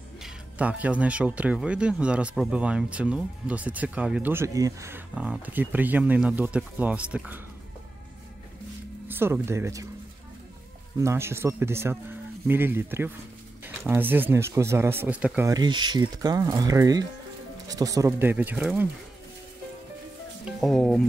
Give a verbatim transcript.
Так, я знайшов три види, зараз пробиваємо ціну, досить цікаві дуже і а, такий приємний на дотик пластик. сорок дев'ять на шістсот п'ятдесят мілілітрів. А, зі знижкою зараз ось така решітка, гриль, сто сорок дев'ять гривень. О,